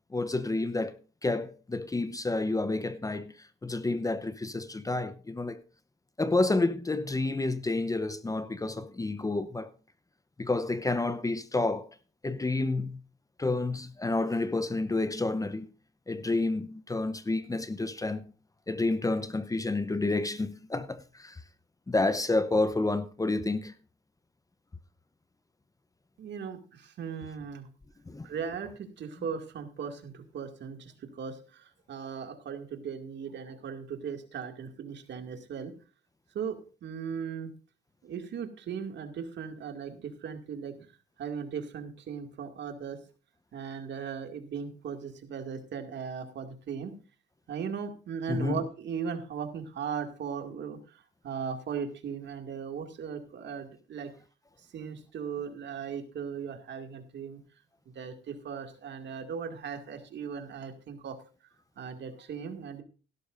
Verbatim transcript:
What's the dream that kept that keeps uh, you awake at night? What's the dream that refuses to die? You know, like a person with a dream is dangerous not because of ego, but because they cannot be stopped. A dream turns an ordinary person into extraordinary. A dream turns weakness into strength. A dream turns confusion into direction. That's a powerful one. What do you think? You know, hmm, reality differs from person to person just because, uh, according to their need and according to their start and finish line as well. So, mm if you dream a different, uh, like differently, like having a different dream from others, and uh, it being possessive, as I said, uh, for the dream, uh, you know, mm, and work Hmm. even working hard for uh, for your team, and uh, what's uh, uh, like seems to like uh, you're having a dream that differs, and uh, no one has actually even uh, think of uh, their dream, and